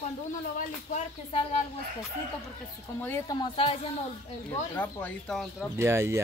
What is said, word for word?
cuando uno lo va a licuar que salga algo espesito, porque si, como ya como estaba diciendo el, el, el trapo, ahí estaba un trapo. Ya, ya.